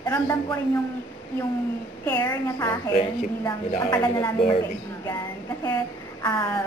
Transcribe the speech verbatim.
ramdam ko rin yung yung care niya sa akin bilang ang tagal na namin magkaibigan. Kasi, uh,